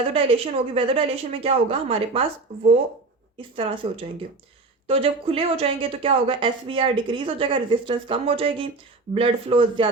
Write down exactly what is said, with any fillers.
Vasodilation होगी, vasodilation में क्या होगा हमारे पास, वो इस तरह से हो जाएंगे। तो जब खुले हो जाएंगे तो क्या होगा, एस वी आर डिक्रीज हो जाएगा, रेजिस्टेंस कम हो जाएगी, ब्लड फ्लो ज़्यादा